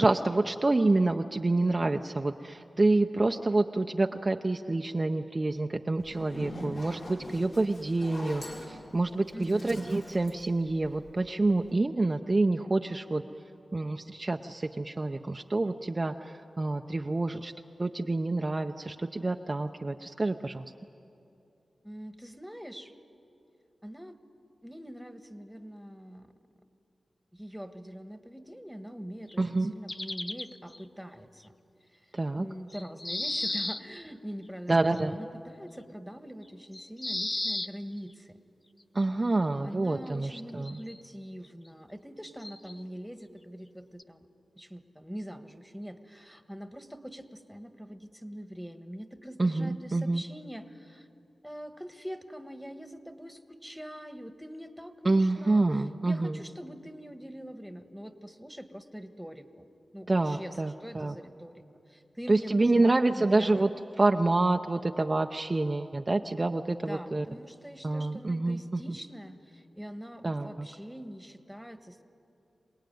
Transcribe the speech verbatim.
Пожалуйста, вот что именно вот тебе не нравится? Вот ты просто вот у тебя какая-то есть личная неприязнь к этому человеку, может быть, к ее поведению, может быть, к ее традициям в семье. Вот почему именно ты не хочешь вот м, встречаться с этим человеком? Что вот тебя а, тревожит, что тебе не нравится, что тебя отталкивает? Расскажи, пожалуйста. М, Ты знаешь, она мне не нравится, наверное, ее определенное поведение. Она умеет очень Мгм. сильно, не умеет, а пытается. Так. М, Это разные вещи, да, мне неправильно сказала. Да-да-да. Она пытается продавливать очень сильно личные границы. Ага, вот Она оно очень что. манипулятивна. Это не то, что она там мне лезет и говорит, вот ты там, почему ты там не замужем еще, нет. Она просто хочет постоянно проводить со мной время. Меня так раздражают Мгм, ее мгм. сообщения. «Э, Конфетка моя, я за тобой скучаю, ты мне так нужна. Мгм, Я мгм. хочу, чтобы ты мне уделила время. Ну вот послушай просто риторику. Ну, Так, честно, так, что это за так. риторика? Ты То есть мне тебе не нужна, нравится даже понятно. вот формат вот этого общения, да? Тебя вот это Да, вот, э, потому что я считаю, а, что она мгм, мгм. эгоистичная, и она Так. вообще не считается